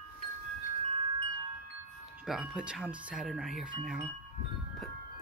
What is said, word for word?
But I'll put Chom's Saturn right here for now. Put